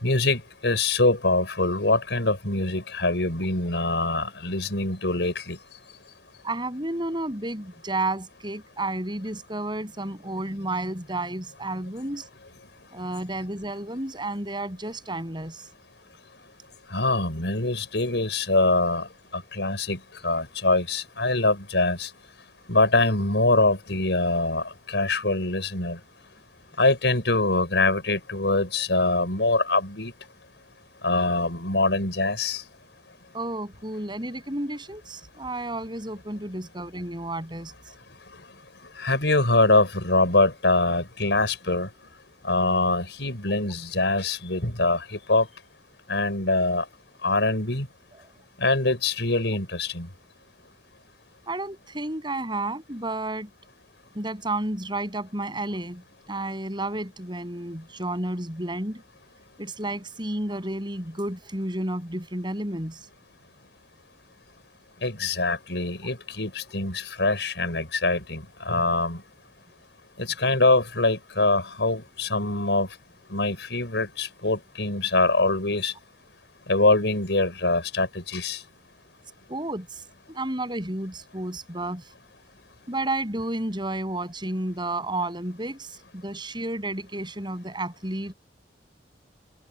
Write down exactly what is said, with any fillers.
Music is so powerful. What kind of music have you been uh, listening to lately? I have been on a big jazz kick. I rediscovered some old Miles Davis albums, uh, Davis albums, and they are just timeless. Ah, Melvis Davis, uh, a classic uh, choice. I love jazz, but I'm more of the uh, casual listener. I tend to gravitate towards uh, more upbeat uh, modern jazz. Oh, cool. Any recommendations? I always open to discovering new artists. Have you heard of Robert uh, Glasper? Uh, he blends jazz with uh, hip hop and uh, R and B, and it's really interesting. I don't think I have, but that sounds right up my alley. I love it when genres blend. It's like seeing a really good fusion of different elements. Exactly, it keeps things fresh and exciting. Um, it's kind of like uh, how some of my favorite sport teams are always evolving their uh, strategies. Sports. I'm not a huge sports buff, but I do enjoy watching the Olympics. The sheer dedication of the athletes